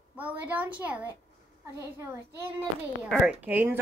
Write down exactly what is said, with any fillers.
Well, we don't show it. I'll show it in the video. All right, Caden's